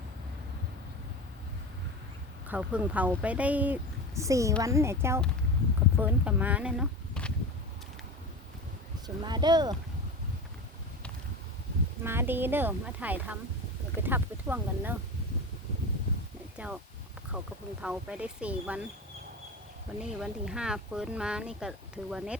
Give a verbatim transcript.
เขาเพิ่งเผาไปได้สี่วันเนี่ยเจ้ากับเฟิร์นกับม้าเนี่ยเนาะสมาเด้อมาดีเด้อมาถ่ายทำเดี๋ยวไปทับไปท่วงกันเนาะเจ้าเขาก็เพิ่งเผาไปได้สี่วันวันนี้วันที่ห้าเฟิร์นมานี่ก็ถือว่าเน็ต